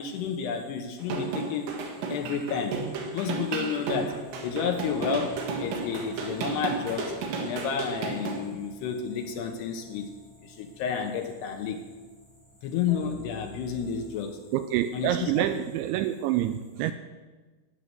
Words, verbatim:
It shouldn't be abused. It shouldn't be taken every time. Most people don't know that. They just feel, well, it, it, it's the normal drugs. Whenever um, you feel to lick something sweet, you should try and get it and lick. They don't know they are abusing these drugs. Okay, that's true. Honestly, Let, let me come in. Let